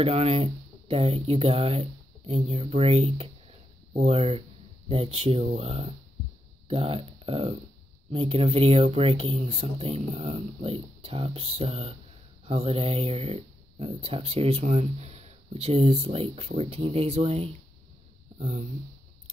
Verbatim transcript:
on it that you got in your break, or that you uh, got uh, making a video breaking something um, like Topps uh, Holiday or uh, Topps Series one, which is like fourteen days away. Um,